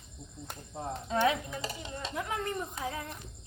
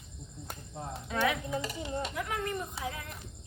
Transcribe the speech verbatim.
ปูปูปลาอะไรกินน้ำจิ้มด้วยแล้วมันมีหมึกขายได้เนี่ย